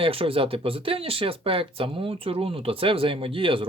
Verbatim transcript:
Якщо взяти позитивніший аспект, саму цю руну, то це взаємодія з